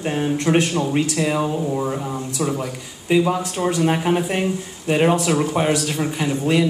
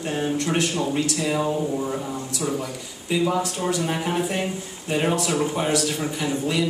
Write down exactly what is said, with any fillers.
than traditional retail or um, sort of like big box stores and that kind of thing, that it also requires a different kind of land